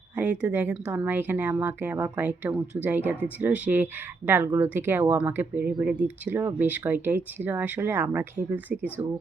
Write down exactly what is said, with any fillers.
আর এই তো দেখেন তন্ময় এখানে আমাকে আবার কয়েকটা উঁচু জায়গাতে ছিল, সে ডালগুলো থেকে ও আমাকে পেড়ে পেড়ে দিচ্ছিল। বেশ কয়টাই ছিল আসলে, আমরা খেয়ে ফেলছি, কিছু